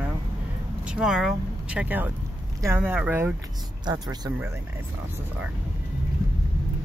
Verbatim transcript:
Tomorrow, check out down that road, because that's where some really nice houses are.